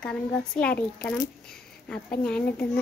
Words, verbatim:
Comment ബോക്സിൽ അറിയിക്കണം. അപ്പം ഞാനിതൊന്ന്